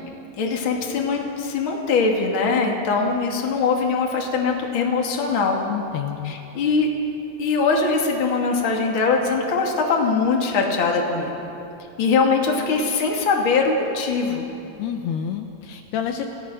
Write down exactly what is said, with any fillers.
Ele sempre se man se manteve, né, então isso não houve nenhum afastamento emocional. Entendi. E e hoje eu recebi uma mensagem dela dizendo que ela estava muito chateada comigo. E realmente eu fiquei sem saber o motivo. Uhum. Então ela já